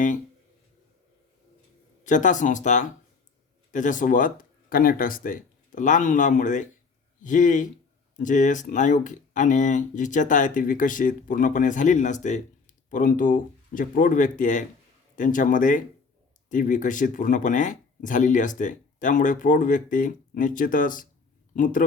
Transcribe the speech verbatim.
चेतासंस्था त्याच्यासोबत कनेक्ट असते. तर लहान मुलामुळे ही जे स्नायू आणि जी चेता आहे ती विकसित पूर्णपणे झालेली नसते, परंतु जे प्रौढ व्यक्ती आहे त्यांच्यामध्ये ती विकसित पूर्णपणे झालेली असते. त्यामुळे प्रौढ व्यक्ती निश्चितच मूत्र